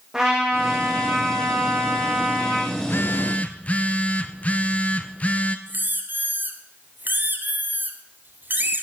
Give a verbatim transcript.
(no speech)